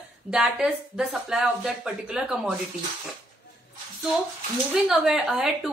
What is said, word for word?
that is the supply of that particular commodity. So moving away ahead to